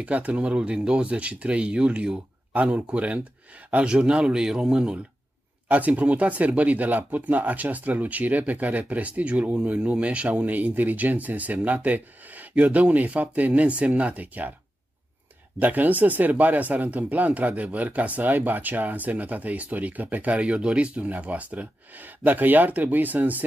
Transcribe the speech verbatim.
publicat în numărul din douăzeci și trei iuliu anul curent al jurnalului Românul. Ați împrumutat serbării de la Putna acea strălucire pe care prestigiul unui nume și a unei inteligențe însemnate i-o dă unei fapte neînsemnate chiar. Dacă însă serbarea s-ar întâmpla într-adevăr ca să aibă acea însemnătate istorică pe care i-o doriți dumneavoastră, dacă ea ar trebui să însemne